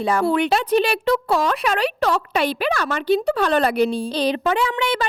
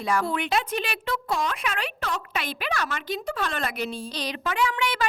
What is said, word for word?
ফুলটা ছিল একটু কষ আর ওই টক টাইপের, আমার কিন্তু ভালো লাগেনি। এরপরে আমরা এবার